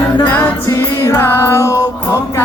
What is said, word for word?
นาที่เราพบกัน